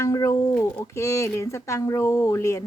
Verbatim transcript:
ตังรูโอเคเหรียญสตังรูเหรียญ